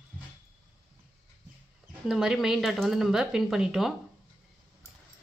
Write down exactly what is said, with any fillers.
இந்த மாதிரி main dot வந்து நம்ம பின் பண்ணிட்டோம்.